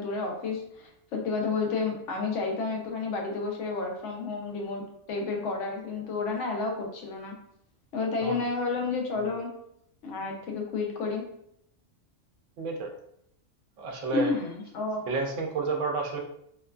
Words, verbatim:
দূরে অফিস। সত্যি কথা বলতে আমি চাইতাম একটুখানি বাড়িতে বসে ওয়ার্ক ফ্রম হোম রিমোট টাইপের করার, কিন্তু ওরা না অ্যালাউ করছিল না। এবার তাই জন্য আমি ভাবলাম যে চলো আর থেকে কুইট করি। বেটার আসলে ফ্রিল্যান্সিং করতে পারাটা আসলে